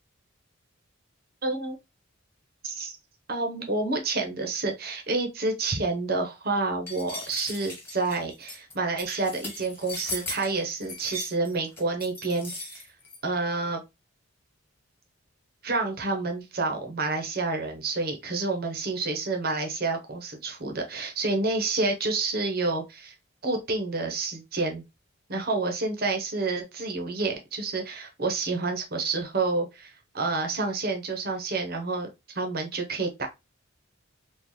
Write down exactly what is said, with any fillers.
嗯嗯，我目前的是，因为之前的话，我是在马来西亚的一间公司，它也是其实美国那边，呃，让他们找马来西亚人，所以可是我们薪水是马来西亚公司出的，所以那些就是有固定的时间。然后我现在是自由业，就是我喜欢什么时候呃上线就上线，然后他们就可以打。